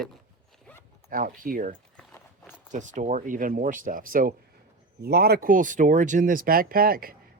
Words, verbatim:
out here to store even more stuff. So a lot of cool storage in this backpack.